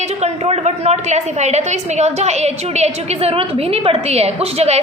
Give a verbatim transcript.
जो controlled but not classified है, तो इसमें क्या होता है, जहाँ H U D H U की ज़रूरत भी नहीं पड़ती है, कुछ जगह